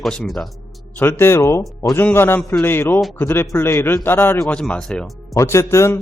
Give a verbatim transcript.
것입니다. 절대로 어중간한 플레이로 그들의 플레이를 따라하려고 하지 마세요. 어쨌든